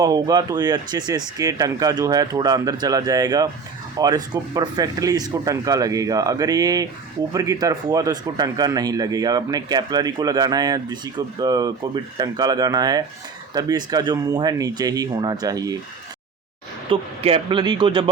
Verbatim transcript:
होगा तो ये अच्छे से इसके टंका जो है थोड़ा अंदर चला जाएगा और इसको परफेक्टली इसको टंका लगेगा। अगर ये ऊपर की तरफ हुआ तो इसको टंका नहीं लगेगा। अपने कैपलरी को लगाना है या जिसी को को भी टंका लगाना है तभी इसका जो मुंह है नीचे ही होना चाहिए। तो कैपलरी को जब